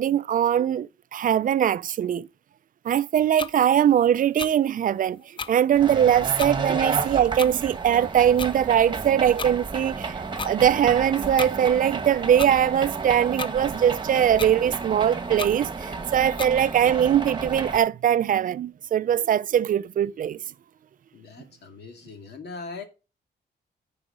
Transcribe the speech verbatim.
on heaven actually. I feel like I am already in heaven. And on the left side, when I see, I can see earth. And in the right side, I can see uh, the heaven. So I felt like the way I was standing, it was just a really small place. So I felt like I am in between earth and heaven. So it was such a beautiful place. That's amazing. And I